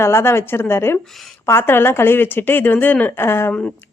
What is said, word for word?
நல்லா தான் வச்சுருந்தாரு. பாத்திரம் எல்லாம் கழுவி வச்சுட்டு இது வந்து